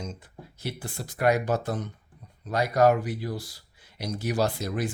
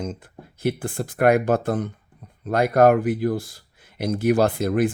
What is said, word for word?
and hit the subscribe button, like our videos, and give us a reason